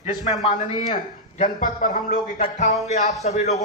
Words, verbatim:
जिसमें माननीय जनपद पर हम लोग इकट्ठा होंगे आप सभी लोगों